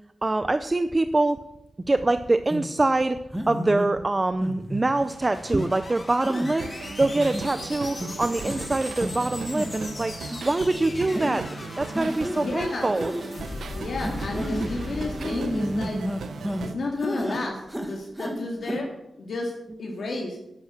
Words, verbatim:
Um, I've seen people get like the inside of their um, mouths tattooed, like their bottom lip. They'll get a tattoo on the inside of their bottom lip, and it's like, why would you do that? That's gotta be so Yeah, painful. yeah, and the stupidest thing is like it's not gonna last. The status there just erased.